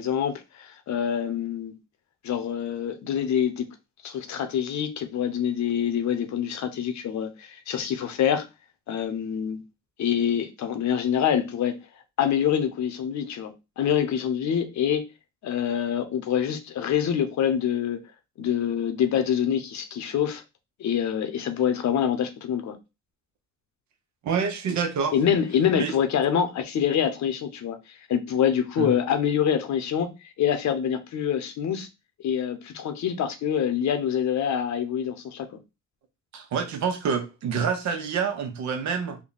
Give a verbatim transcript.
exemple, euh, genre euh, donner des, des trucs stratégiques, elle pourrait donner des, des, ouais, des points de vue stratégiques sur, euh, sur ce qu'il faut faire. Euh, et enfin, de manière générale, elle pourrait améliorer nos conditions de vie, tu vois. Améliorer les conditions de vie et euh, on pourrait juste résoudre le problème de, de, des bases de données qui, qui chauffent et, euh, et ça pourrait être vraiment un avantage pour tout le monde, quoi. Ouais, je suis Et d'accord. même, et même, elle Mais pourrait carrément accélérer la transition, tu vois. Elle pourrait du coup euh, améliorer la transition et la faire de manière plus euh, smooth et euh, plus tranquille parce que euh, l'I A nous aiderait à, à évoluer dans ce sens-là, quoi. ouais, tu penses que grâce à l'I A, on pourrait même